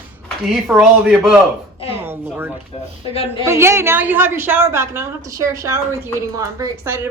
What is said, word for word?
E for all of the above. A. Oh, Lord. Like that. I got an A. But yay, now you have your shower back and I don't have to share a shower with you anymore. I'm very excited about